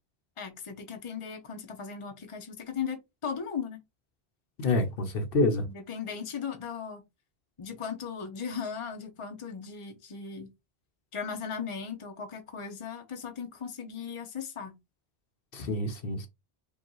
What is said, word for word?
É, que você tem que atender, quando você tá fazendo o aplicativo, você tem que atender todo mundo, né? É, com certeza. Independente do, do, de quanto de RAM, de quanto de, de, de armazenamento ou qualquer coisa, a pessoa tem que conseguir acessar. Sim, sim.